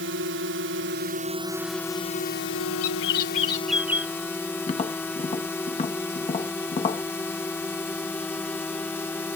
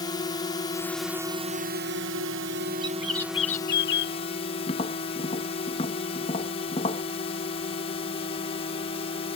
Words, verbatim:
(no speech)